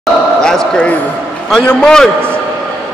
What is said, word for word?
That's crazy. On your marks.